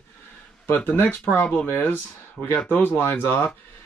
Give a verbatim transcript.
But the next problem is, we got those lines off.